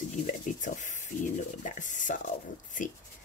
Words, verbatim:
to give a bit of, you know, that salty